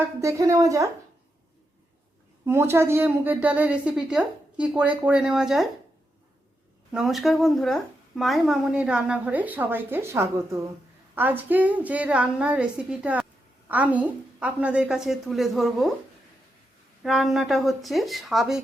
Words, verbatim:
দেখে নেওয়া যাক মোচা দিয়ে মুগের ডালের রেসিপিটা কি করে করে নেওয়া যায়। নমস্কার বন্ধুরা, মায়ের মামনির রান্নাঘরে সবাইকে স্বাগত। আজকে যে রান্নার রেসিপিটা আমি আপনাদের কাছে তুলে ধরব, রান্নাটা হচ্ছে সাবেক